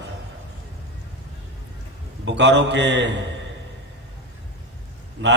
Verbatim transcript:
बोकारो के